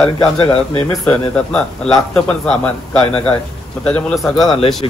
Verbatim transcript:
कारण की आमच्या घरात नेहमीच सण येतात ना, लागतं पण सामान काय ना काय, मग त्याच्यामुळे सगळं आणलंय.